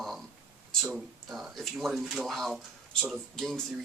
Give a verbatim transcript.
Um, so uh, if you want to know how sort of game theory